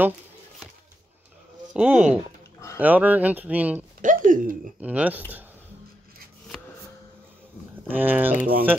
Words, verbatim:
Ooh, outer entity Ooh. nest. And set